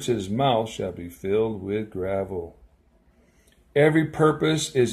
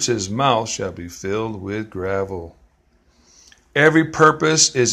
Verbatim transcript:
his mouth shall be filled with gravel. Every purpose is